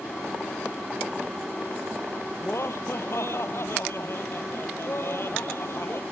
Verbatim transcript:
(no speech)